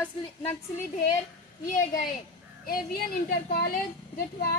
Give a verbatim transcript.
नक्सली ढेर किए गए। Avian inter college Jethwa